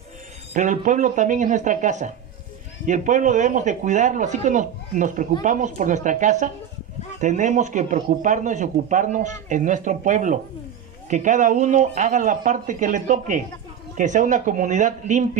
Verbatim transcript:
Pero el pueblo también es nuestra casa. Y el pueblo debemos de cuidarlo. Así que nos, nos preocupamos por nuestra casa, tenemos que preocuparnos y ocuparnos en nuestro pueblo. Que cada uno haga la parte que le toque. Que sea una comunidad limpia.